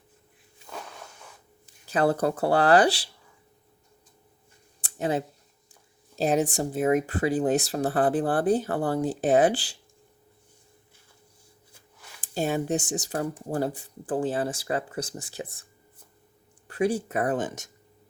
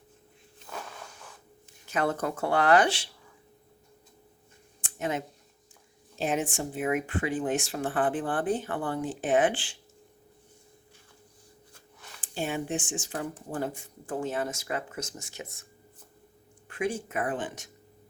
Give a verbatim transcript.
calico collage. And I added some very pretty lace from the Hobby Lobby along the edge. And this is from one of the Liana Scrap Christmas kits. Pretty garland.